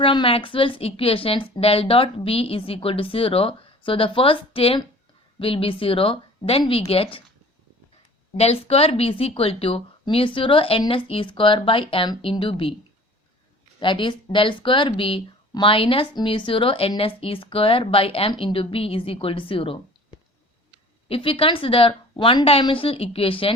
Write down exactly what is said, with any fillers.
From Maxwell's equations, del dot B is equal to zero. So the first term will be zero. Then we get del square B is equal to mu zero ns E square by m into B. That is del square B minus mu zero ns E square by m into B is equal to zero. If we consider one dimensional equation,